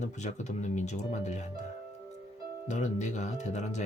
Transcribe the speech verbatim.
부잘것없는 민족으로 만들려 한다. 너는 내가 대단한 자의